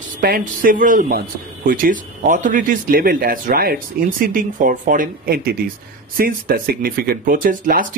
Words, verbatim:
spanned several months, which is authorities labeled as riots inciting for foreign entities. Since the significant protests last